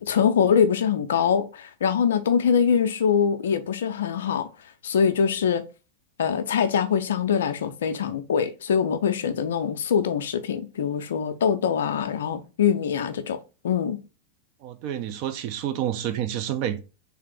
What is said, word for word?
存活率不是很高，然后呢，冬天的运输也不是很好，所以就是呃菜价会相对来说非常贵，所以我们会选择那种速冻食品，比如说豆豆啊，然后玉米啊这种，嗯。哦，对，你说起速冻食品，其实美